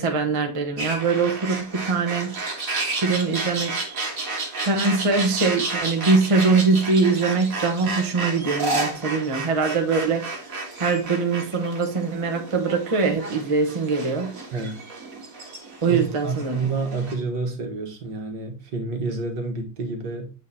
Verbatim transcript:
sevenler derim ya. Böyle oturup bir tane film izlemek, nedense şey yani bir sezon diziyi izlemek daha hoşuma gidiyor. Nedense bilmiyorum. Herhalde böyle her bölümün sonunda seni merakta bırakıyor ya, hep izleyesin geliyor. Evet. O yüzden sanırım. Aslında akıcılığı seviyorsun yani, filmi izledim bitti gibi